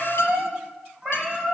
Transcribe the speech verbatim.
(no speech)